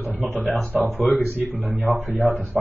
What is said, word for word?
dass man dort erste Erfolge sieht und dann Jahr für Jahr das